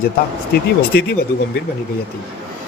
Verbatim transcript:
જતાં સ્થિતિ સ્થિતિ વધુ ગંભીર બની ગઈ હતી.